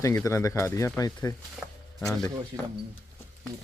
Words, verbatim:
ਚੰਗੀ ਤਰ੍ਹਾਂ ਦਿਖਾ ਦਈਏ ਆਪਾਂ ਇੱਥੇ। ਹਾਂ ਦੇਖ